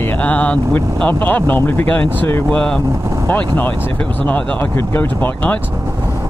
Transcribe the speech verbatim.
And we'd, I'd, I'd normally be going to um, bike nights if it was a night that I could go to bike night.